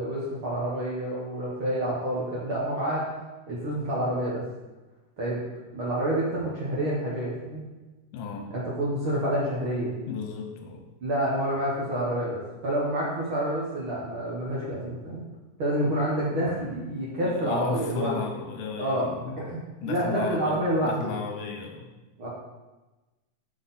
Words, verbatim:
ويصرف على العربية، ولو في أي أعطال وكده، لا هو معاه الفلوس بتاع العربية بس. طيب ما العربية دي بتاخد شهريا حاجات، فاهم؟ اه يعني انت المفروض تصرف عليها شهريا. بالظبط اه. لا هو انا معايا فلوس العربية بس، فلو معاك فلوس العربية بس لا ما- ملهاش لازمة، فاهم؟ انت لازم يكون عندك دخل يكفي العربية اللي هو يوفرها اه. اه. لا دخل دخل العربية العربية دخل لوحده. العربية اه.